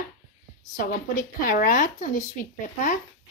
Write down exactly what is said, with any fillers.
So I'm going to put the carrot and the sweet pepper